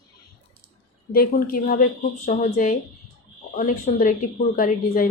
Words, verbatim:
দেখুন কিভাবে খুব সহজেই অনেক সুন্দর একটি ফুলকারি ডিজাইন